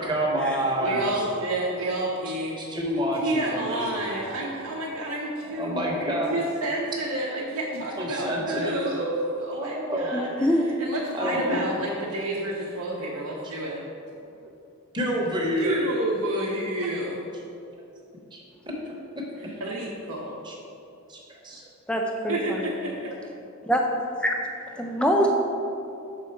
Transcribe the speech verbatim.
Come on. Real bit, real She's too much, she's Can't lie. crazy. I'm oh my god, I'm Oh too my too god. sensitive. I can't talk So about sensitive. food. Oh my Oh. god. And let's fight about, Oh. like, bidets versus toilet paper. Let's do it. Get over Get here. over here. Rico. That's pretty funny. That's the most